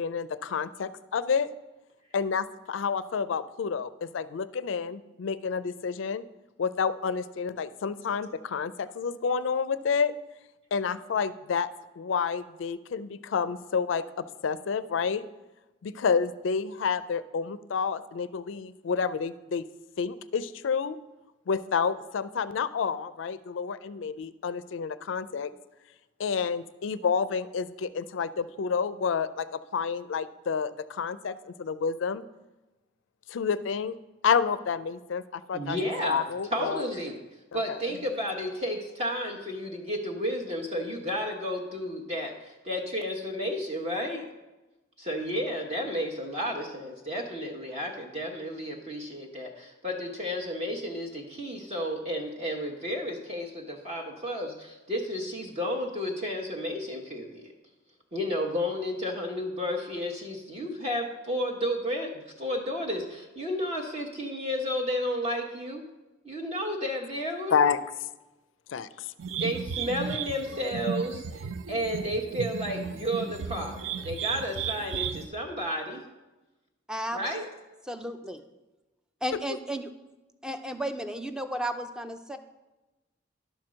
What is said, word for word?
in the context of it. And that's how I feel about Pluto. It's like looking in, making a decision without understanding, like sometimes the context is what's going on with it. And I feel like that's why they can become so like obsessive, right? Because they have their own thoughts and they believe whatever they, they think is true without sometimes, not all, right? The lower end maybe understanding the context. And evolving is getting to like the Pluto, where like applying like the, the context into the wisdom to the thing. I don't know if that makes sense. I feel like I yeah, totally. But okay. Think about it, it takes time for you to get the wisdom, so you gotta go through that that transformation, right? So yeah, that makes a lot of sense. Definitely, I could definitely appreciate that. But the transformation is the key. So, and and with Vera's case with the Five of Clubs, this is she's going through a transformation period. You know, going into her new birth year. She's you've had four do- grand four daughters. You know, at fifteen years old, they don't like you. You know that, Vera. Facts. Facts. They smelling themselves, and they feel like you're the problem. They gotta assign it to somebody. Absolutely. Right? And and and you and, and wait a minute. And you know what I was gonna say?